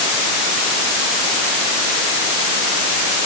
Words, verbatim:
(no speech)